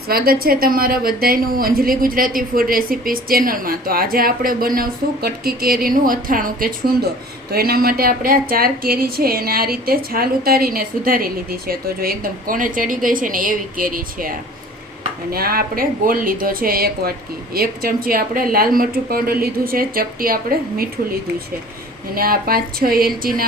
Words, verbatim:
સ્વાગત છે તમારા બધાયનું અંજલિ ગુજરાતી ફૂડ રેસિપીસ ચેનલમાં। તો આજે આપણે બનાવશું કટકી કેરીનું અથાણું કે છૂંદો। તો એના માટે આપણે આ ચાર કેરી છે એને આ રીતે છાલ ઉતારીને સુધારી લીધી છે। તો જો એકદમ કોણે ચડી ગઈ છે ને એવી કેરી છે આ। અને આ આપણે ગોળ લીધો છે એક વાટકી, એક ચમચી આપણે લાલ મરચું પાવડર લીધું છે, ચપટી આપણે મીઠું લીધું છે, અને આ પાંચ છ એલચીના